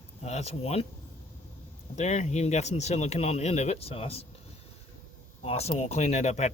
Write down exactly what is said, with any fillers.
Uh, that's one. Right there, you even got some silicone on the end of it, so that's awesome. We'll clean that up after.